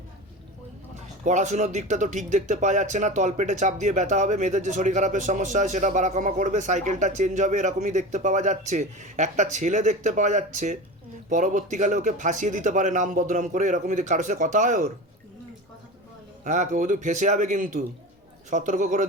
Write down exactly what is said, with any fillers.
পড়াশুনোর দিকটা তো ঠিক দেখতে পাওয়া যাচ্ছে না, তলপেটে চাপ দিয়ে ব্যথা হবে, মেয়েদের যে শরীর খারাপের সমস্যা হয় সেটা বাড়া কমা করবে, সাইকেলটা চেঞ্জ হবে, এরকমই দেখতে পাওয়া যাচ্ছে। একটা ছেলে দেখতে পাওয়া যাচ্ছে পরবর্তীকালে ওকে ফাঁসিয়ে দিতে পারে নাম বদনাম করে, এরকমই। কারোর সাথে কথা হয় ওর? হ্যাঁ, কেউ ফেসে যাবে কিন্তু, সতর্ক করে